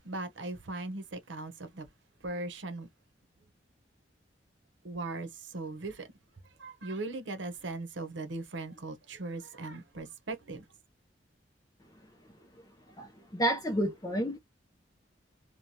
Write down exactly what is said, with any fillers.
But I find his accounts of the Persian Wars so vivid. You really get a sense of the different cultures and perspectives. That's a good point.